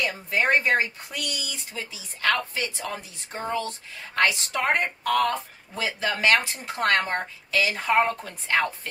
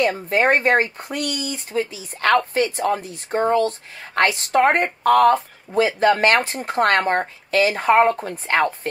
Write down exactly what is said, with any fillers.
I am very, very pleased with these outfits on these girls. I started off with the Mountain Climber and Harlequin's outfit.